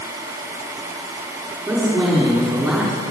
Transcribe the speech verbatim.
Let's land a little laugh.